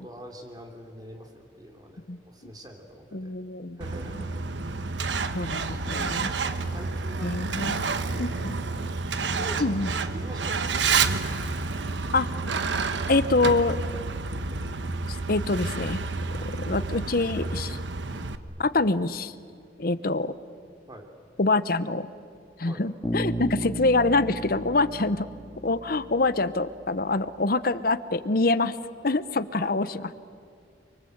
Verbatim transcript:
と安心安全に寝れますよっていうのはね、お勧めしたいなと思ってて。あ、えっと、えっとですね、うち、熱海にし、えっと、はい、おばあちゃんの、なんか説明があれなんですけど、おばあちゃんの、お, おばあちゃんとあのあのお墓があって見えます。そこから大島。